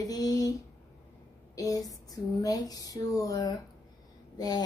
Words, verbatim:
Is to make sure that